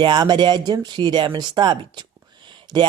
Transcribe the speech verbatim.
രാമരാജ്യം ശ്രീരാമൻ സ്ഥാപിച്ചു.